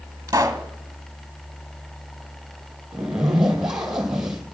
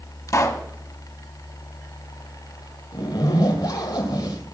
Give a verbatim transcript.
(no speech)